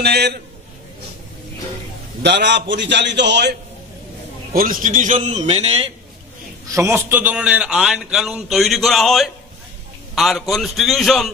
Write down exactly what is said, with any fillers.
দ্বারা পরিচালিত হয়, কনস্টিটিউশন মেনে সমস্ত ধরনের আইন কানুন তৈরি করা হয়, আর কনস্টিটিউশন